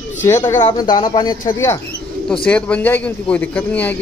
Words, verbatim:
सेहत अगर आपने दाना पानी अच्छा दिया तो सेहत बन जाएगी, उनकी कोई दिक्कत नहीं आएगी।